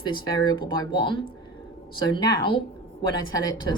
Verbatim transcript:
this variable by one. So now when I tell it to